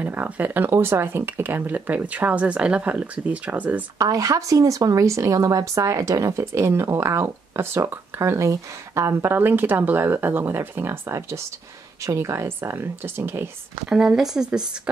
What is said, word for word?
kind of outfit. And also I think again would look great with trousers. I love how it looks with these trousers. I have seen this one recently on the website. I don't know if it's in or out of stock currently, um, but I'll link it down below along with everything else that I've just shown you guys, um, just in case. And then this is the scarf